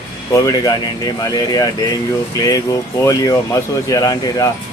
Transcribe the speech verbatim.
Covid కానివ్వండి, malaria, dengue, plague, polio, మసూచి ఎలాంటి